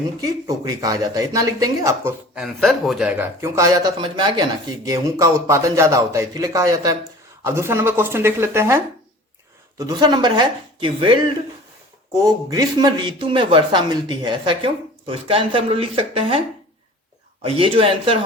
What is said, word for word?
गेहूं की टोकरी कहा जाता है। इतना लिख देंगे, आपको आंसर हो जाएगा। क्यों कहा जाता है समझ में आ गया ना, कि गेहूं का उत्पादन ज्यादा होता है इसीलिए कहा जाता है। अब दूसरा नंबर क्वेश्चन देख लेते हैं। तो दूसरा नंबर है कि वेल्ड को ग्रीष्म ऋतु में वर्षा मिलती है, ऐसा क्यों? तो इसका आंसर हम लोग लिख सकते हैं, और ये जो आंसर